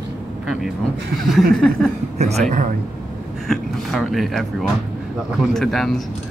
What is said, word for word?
Apparently everyone. Right. Right. Apparently everyone. According to Dan's